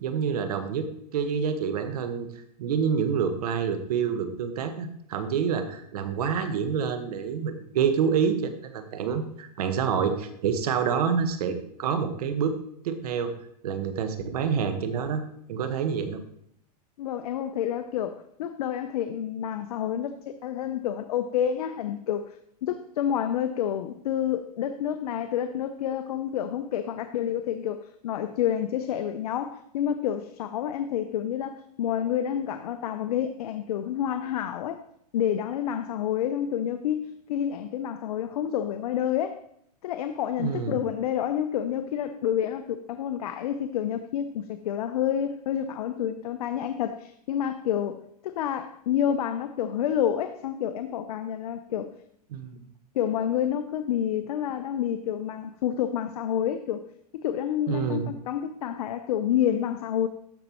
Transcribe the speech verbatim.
giống như là đồng nhất cái với giá trị bản thân với những lượt like, lượt view, lượt tương tác á. Thậm chí là làm quá diễn lên để mình gây chú ý trên nền tảng mạng xã hội, để sau đó nó sẽ có một cái bước tiếp theo là người ta sẽ bán hàng trên đó đó. Em có thấy như vậy không? Vâng, em không thấy là kiểu lúc đầu em thấy mạng xã hội rất thân kiểu很ok nhá, thành kiểu giúp cho mọi người kiểu từ đất nước này từ đất nước kia, không kiểu không kể khoảng cách địa lý, có thể kiểu nói chuyện chia sẻ với nhau. Nhưng mà kiểu sau em thấy kiểu như là mọi người đang gắng tạo một cái hình ảnh kiểu hoàn hảo ấy để đăng lên mạng xã hội ấy, xong kiểu như khi khi hình ảnh trên mạng xã hội nó không giống với ngoài đời ấy. Tức là em có nhận thức được vấn đề đó, nhưng kiểu như khi là đối với em là em con gái thì kiểu như khi cũng sẽ kiểu là hơi hơi dự báo hơn trong tay như anh thật, nhưng mà kiểu tức là nhiều bạn nó kiểu hơi lỗ ấy, xong kiểu em có cảm nhận là kiểu kiểu mọi người nó cứ bị tức là đang bị kiểu mạng phụ thuộc mạng xã hội ấy, kiểu cái kiểu đang, đang trong, trong cái trạng thái là kiểu nghiền mạng xã hội.